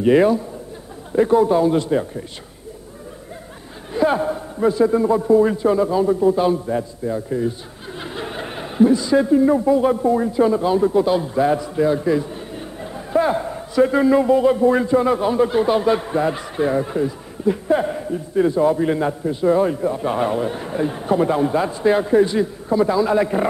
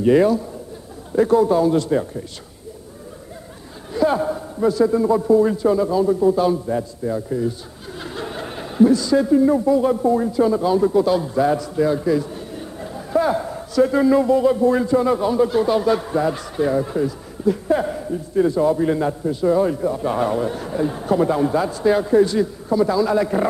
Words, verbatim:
Yale? They go down the staircase. Mais c'est un repos, he'll turn around and go down that staircase. Mais c'est un nouveau repos, he'll turn around and go down that staircase. C'est un nouveau repos, he'll turn around and go down that, that staircase. Il stiller sig op i en natpissør. Il kommer down that staircase. Kommer down à la